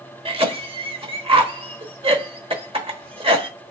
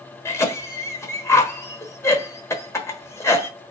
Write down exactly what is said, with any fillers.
(no speech)